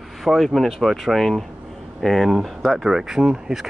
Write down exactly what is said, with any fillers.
five minutes by train in that direction is